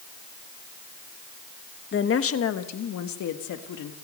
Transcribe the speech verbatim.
Their nationality, once they had set foot in